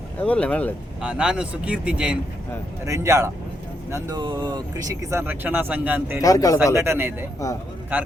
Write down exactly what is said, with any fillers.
ಒಳ್ಳೆ ಒಳ್ಳೆದು. ನಾನು ಸುಕೀರ್ತಿ ಜೈನ್ ರೆಂಜಾಳ. ನಂದು ಕೃಷಿ ಕಿಸಾನ್ ರಕ್ಷಣಾ ಸಂಘ ಅಂತ ಹೇಳಿ ಸಂಘಟನೆ ಇದೆ.